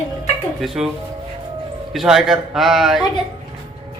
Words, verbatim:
तिशू तिशू हाय कर. हाय.